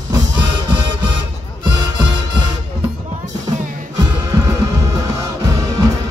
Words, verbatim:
(no speech)